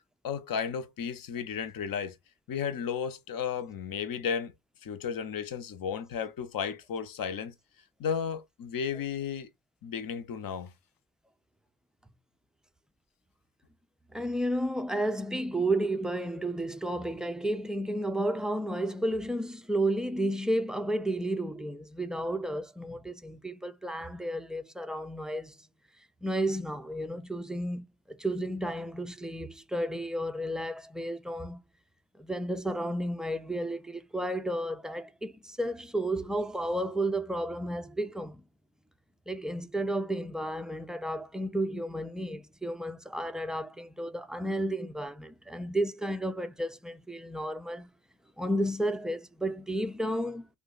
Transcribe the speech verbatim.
a kind of peace we didn't realize we had lost. Uh, maybe then future generations won't have to fight for silence the way we beginning to now. And you know, as we go deeper into this topic, I keep thinking about how noise pollution slowly reshape our daily routines without us noticing. People plan their lives around noise, noise now. You know, choosing choosing time to sleep, study, or relax based on when the surrounding might be a little quieter. That itself shows how powerful the problem has become. Like instead of the environment adapting to human needs, humans are adapting to the unhealthy environment, and this kind of adjustment feel normal on the surface, but deep down